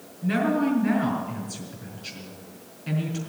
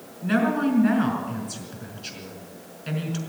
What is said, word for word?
Never mind now, answered the bachelor, and he